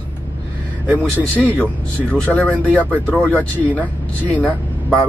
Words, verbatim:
Es muy sencillo. Si Rusia le vendía petróleo a China, China va